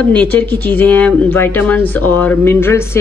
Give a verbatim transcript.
nature की चीजें हैं, विटामिन्स और मिनरल्स से